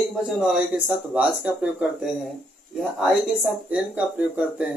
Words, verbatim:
एक वचन और आई के साथ वाज का प्रयोग करते हैं, यहाँ आई के साथ एम का प्रयोग करते हैं।